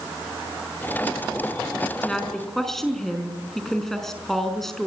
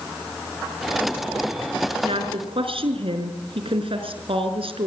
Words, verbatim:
And as they questioned him, he confessed all the story.